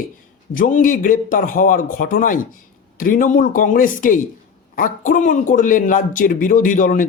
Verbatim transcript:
জঙ্গি গ্রেপ্তার হওয়ার ঘটনায় তৃণমূল কংগ্রেসকেই আক্রমণ করলেন রাজ্যের বিরোধী দলনেতা